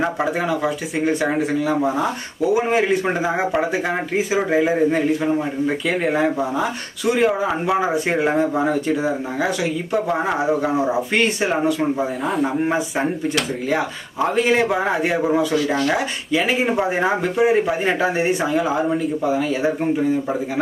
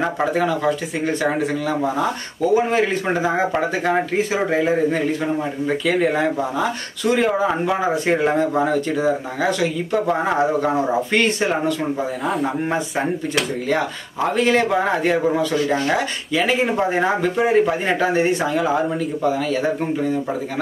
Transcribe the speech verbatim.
படத்துக்கான first single second சிங்கிள்லாம் பார்த்தா ஒவ்வொன்றுமே ரிலீஸ் பண்ணிருந்தாங்க. படத்துக்கான ட்ரீசரோ ட்ரெய்லர் எதுவுமே ரிலீஸ் பண்ண மாட்டேங்கிற கேள்வி எல்லாமே பார்த்தா சூர்யாவோட அன்பான ரசிகர் எல்லாமே பார்த்தா வச்சுட்டு தான் இருந்தாங்க. ஸோ இப்போ பார்த்தா அதுக்கான ஒரு அஃபீஷியல் அனௌன்ஸ்மெண்ட் பார்த்தீங்கன்னா நம்ம சன் பிக்சர்ஸ் இருக்கு இல்லையா, அவைகளே பார்த்தா அதிகாரப்பூர்வமாக சொல்லிட்டாங்க. எனக்குன்னு பார்த்தீங்கன்னா பிப்ரவரி பதினெட்டாம் தேதி சாயங்காலம் ஆறு மணிக்கு பார்த்தீங்கன்னா எதற்கும் துணிந்த படத்துக்கான